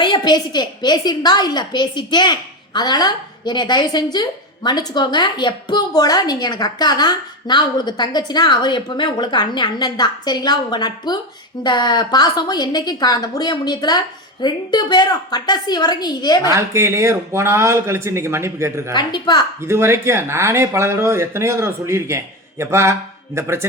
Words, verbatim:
நிறைய பேசிட்டேன், பேசியிருந்தா இல்லை பேசிட்டேன். அதனால் என்னை தயவு செஞ்சு மன்னிச்சுக்கோங்க. எப்பவும் போல் நீங்கள் எனக்கு அக்கா தான், நான் உங்களுக்கு தங்கச்சினா அவர் எப்போவுமே உங்களுக்கு அண்ணன் அண்ணன் தான். சரிங்களா? உங்கள் நட்பு இந்த பாசமும் என்றைக்கும் அந்த முடிய முடியத்தில் ரெண்டு பேரும் கடைசி வரைக்கும் இதே வாழ்க்கையிலேயே ரொம்ப நாள் கழிச்சு இன்னைக்கு மன்னிப்பு கேட்டிருக்காங்க. கண்டிப்பாக இது வரைக்கும் நானே பல தடவை எத்தனையோ தடவை சொல்லியிருக்கேன், எப்பா இந்த பிரச்சனை